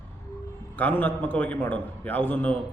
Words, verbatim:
ಕಾನೂನಾತ್ಮಕವಾಗಿ ಮಾಡೋಣ, ಯಾವುದನ್ನು